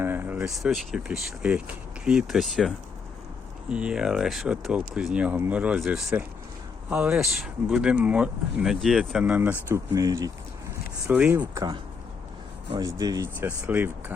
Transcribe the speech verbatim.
Листочки пішли, квіт ось є, але що толку з нього, морози все. Але ж будемо надіятися на наступний рік. Сливка, ось дивіться, сливка.